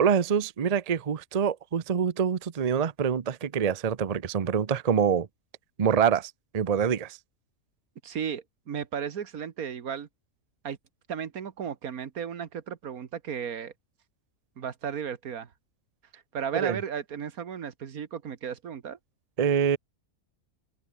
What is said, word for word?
Hola Jesús, mira que justo, justo, justo, justo tenía unas preguntas que quería hacerte porque son preguntas como, como raras, hipotéticas. Sí, me parece excelente. Igual, ahí también tengo como que en mente una que otra pregunta que va a estar divertida. Pero a ver, a Ok. ver, eh, ¿tenés algo en específico que me quieras preguntar? Eh,